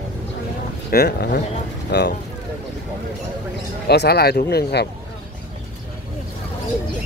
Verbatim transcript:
เอ๊ะอ่าฮะเอาเอาสาหร่ายถุงหนึ่งครับ